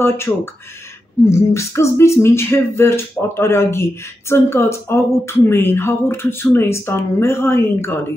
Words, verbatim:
աչոք, սկզբից մինչև վերջ պատարագի ծնկած աղոթում էին, հաղորդություն էին ստանում, մեղա էին գալիս։